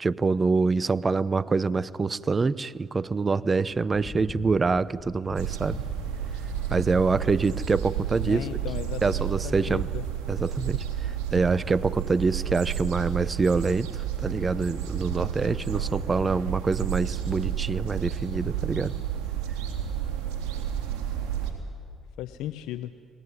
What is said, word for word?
Tipo, no, em São Paulo é uma coisa mais constante, enquanto no Nordeste é mais cheio de buraco e tudo mais, sabe? Mas eu acredito que é por conta É, disso então, que as ondas sejam. exatamente. Exatamente. Eu acho que é por conta disso que acho que o mar é mais violento, tá ligado? No Nordeste, no São Paulo é uma coisa mais bonitinha, mais definida, tá ligado? Faz sentido.